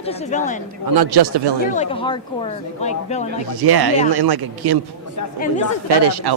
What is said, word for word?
Just a villain. I'm not just a villain. You're like a hardcore like villain. Like yeah, yeah. In, in like a gimp and this is fetish outfit.